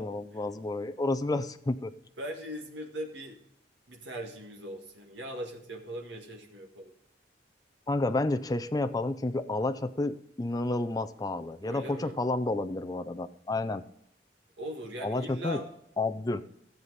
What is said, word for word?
Anlamam lazım orayı. Orası biraz sıkıntı. Bence İzmir'de bir bir tercihimiz olsun. Yani ya Alaçatı yapalım ya Çeşme yapalım. Kanka bence Çeşme yapalım çünkü Alaçatı inanılmaz pahalı. Ya da Öyle Foça mi? falan da olabilir bu arada. Aynen. Olur yani Alaçatı illa absürt.